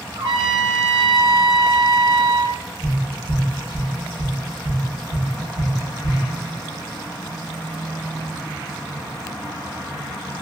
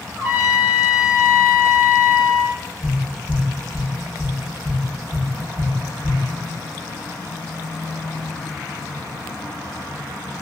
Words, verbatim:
(no speech)